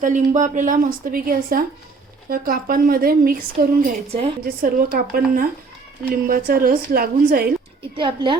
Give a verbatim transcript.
तर लिंबू आपल्याला मस्तपैकी असा या कापांमध्ये मिक्स करून घ्यायचा आहे, म्हणजे सर्व कापांना लिंबाचा रस लागून जाईल। इथे आपल्या